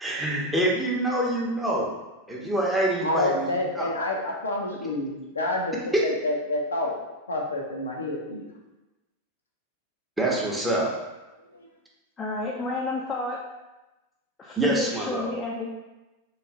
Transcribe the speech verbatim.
If you know, you know. If you an eighties Oh, baby, you and know. and I, I probably do. God just put that that that thought process in my head for you. That's what's up. All right, random thought f- Yes, my before love. we end it.